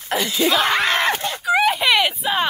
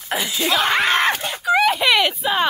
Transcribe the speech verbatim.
Chris!